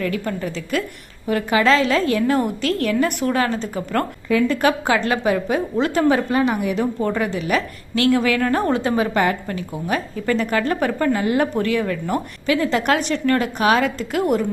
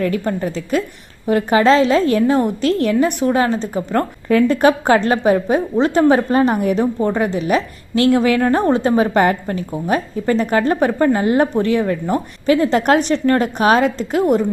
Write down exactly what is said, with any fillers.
Ready பண்ணுறதுக்கு ஒரு கடாயில் எண்ணெய் ஊற்றி எண்ணெய் சூடானதுக்கப்புறம் ரெண்டு கப் கடலைப்பருப்பு, உளுத்தம்பருப்புலாம் நாங்கள் எதுவும் போடுறதில்ல, நீங்கள் வேணும்னா உளுத்தம்பருப்பை ஆட் பண்ணிக்கோங்க. இப்போ இந்த கடலைப்பருப்பை நல்லா பொரிய விடணும். இப்போ இந்த தக்காளி சட்னியோட காரத்துக்கு ஒரு